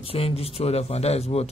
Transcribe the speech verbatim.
change this to other fan. That is what